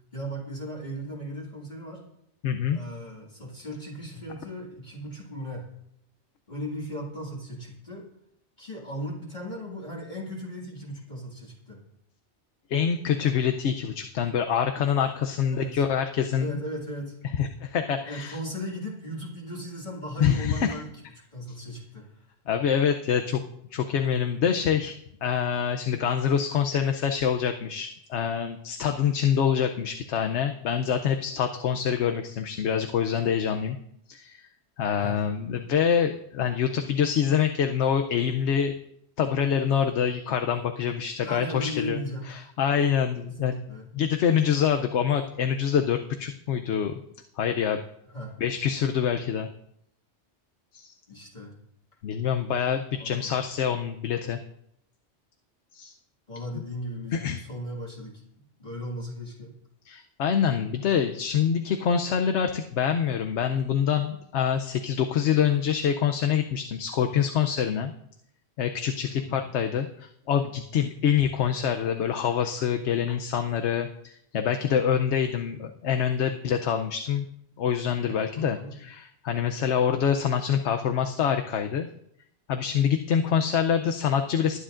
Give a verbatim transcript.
Ya bak mesela Eylül'de Megadeth konseri var. Hı hı. Ee, satışa çıkış fiyatı iki buçuk mu ne? Öyle bir fiyattan satışa çıktı. Ki anlık bitenler ama bu hani en kötü bileti iki buçuktan satışa çıktı. En kötü bileti iki buçuktan böyle arkanın arkasındaki Evet. o Evet, herkesin evet, evet. Yani konsere gidip YouTube videosu izlesem daha iyi olmak iki buçuktan satışa çıktı. Abi evet ya çok çok eminim de şey eee, şimdi Guns N' Roses konseri mesela şey olacakmış. Eee stadın içinde olacakmış bir tane. Ben zaten hep stad konseri görmek istemiştim. Birazcık o yüzden de heyecanlıyım. Eee, Aha. ve hani YouTube videosu izlemek yerine o eğimli taburelerin orada yukarıdan bakacağım işte gayet hoş geliyor. İzleyeceğim. Aynen. Yani Kesinlikle. gidip en ucuzu aldık ama en ucuz da dört buçuk muydu? Hayır ya Ha, beş küsürdü belki de. işte. Bilmiyorum bayağı bütçemi Vallahi. sarstı ya onun bileti. Valla dediğin gibi biz küs olmaya başladık. Böyle olmasa keşke. Aynen. Bir de şimdiki konserleri artık beğenmiyorum. Ben bundan e, sekiz dokuz yıl önce şey konserine gitmiştim. Scorpions konserine. E, Küçük Çiftlik Park'taydı. Abi gittiğim en iyi konserde böyle havası, gelen insanları. Ya belki de öndeydim. En önde bilet almıştım. O yüzdendir belki Hı de. hı. Hani mesela orada sanatçının performansı da harikaydı. Abi şimdi gittiğim konserlerde sanatçı bile